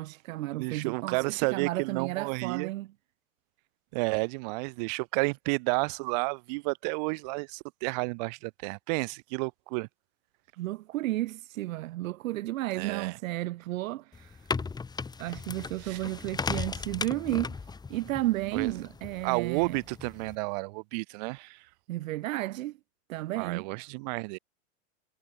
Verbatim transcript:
Shikamaru foi de... Deixou o Nossa, cara esse saber que Shikamaru ele não também era foda, morria. hein? É, demais. Deixou o cara em pedaço lá, vivo até hoje, lá soterrado embaixo da terra. Pensa, que loucura. Loucuríssima. Loucura demais. Não, É. sério, pô. Acho que vai ser o que eu vou refletir antes de dormir. E Pois também, é. Ah, o é, Obito também é da hora. O Obito, né? é verdade, Ah, eu também. gosto demais dele.